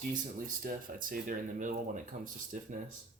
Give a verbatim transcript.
decently stiff. I'd say they're in the middle when it comes to stiffness.